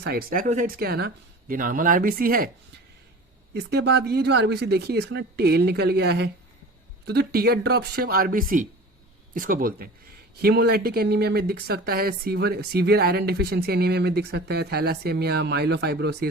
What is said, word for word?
डायक्रोसाइट्स। डायक्रोसाइट्स क्या है ना, ये नॉर्मल आरबीसी है। इसके बाद ये जो आरबीसी देखिए इसका ना टेल निकल गया है, तो जो टीयर ड्रॉप शेप आरबीसी इसको बोलते हैं। हीमोलाइटिक एनीमिया में दिख सकता है, severe severe iron deficiency anaemia में दिख सकता है, थैलासेमिया, माइलोफाइब्रोसिस,